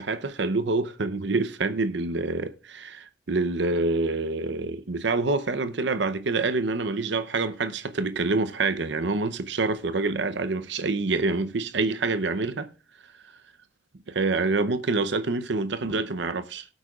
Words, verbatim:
حتى خلّوه هو المدير الفني لل لل بتاع، وهو فعلًا طلع بعد كده قال إن أنا ما ليش دعوة بحاجة وما حدش حتى بيكلّمه في حاجة، يعني هو منصب شرفي والراجل قاعد عادي ما فيش أي ما فيش أي حاجة بيعملها. آآ يعني ممكن لو سألته مين في المنتخب دلوقتي ما يعرفش.